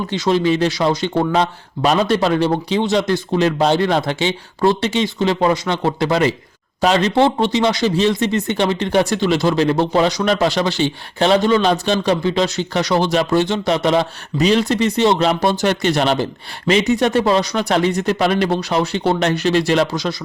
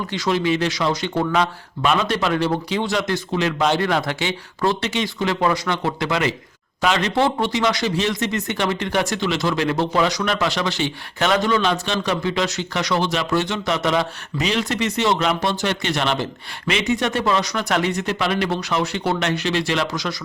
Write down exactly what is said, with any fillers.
কিশোরী মেয়েদের সাহসী কন্যা বানাতে পারেন এবং কেউ যাতে স্কুলের বাইরে না থাকে, প্রত্যেকেই স্কুলে পড়াশোনা করতে পারে। তার রিপোর্ট প্রতি মাসে ভিএলসিপিসি কমিটির কাছে তুলে ধরবেন এবং পড়াশোনার পাশাপাশি খেলাধুলো, নাচ গান, কম্পিউটার শিক্ষা সহ যা প্রয়োজন তা তারা ভিএলসিপিসি ও গ্রাম পঞ্চায়েতকে জানাবেন। মেয়েটি যাতে পড়াশোনা চালিয়ে যেতে পারেন এবং সাহসী কন্যা হিসেবে জেলা প্রশাসন